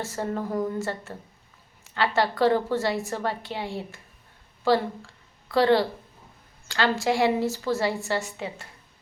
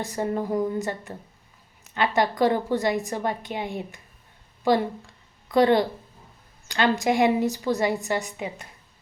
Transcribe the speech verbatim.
प्रसन्न होऊन जातं. आता कर पुजायचं बाकी आहेत, पण कर आमच्या ह्यांनीच पुजायचं असतात.